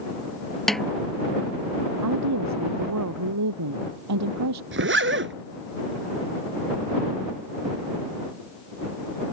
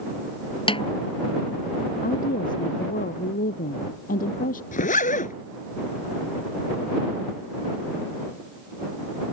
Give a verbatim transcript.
Obviously, the world we live in, and unfortunately...